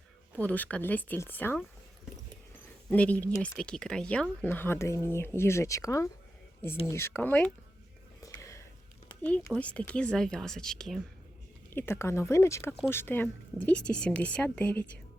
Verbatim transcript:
Подушка для стільця. Нерівні ось такі края. Нагадує мені їжачка з ніжками. І ось такі зав'язочки. І така новиночка коштує двісті сімдесят дев'ять.